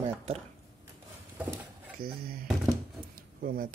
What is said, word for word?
meter. Oke, dua meter.